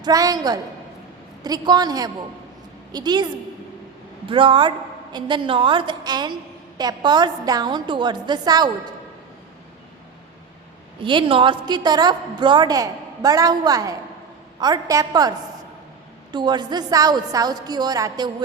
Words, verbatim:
Triangle, त्रिकोण है वो. It is brought in the north and tapers down towards the south. ये north की तरफ ब्रॉड है, बड़ा हुआ है, और tapers towards the south, south की ओर आते हुए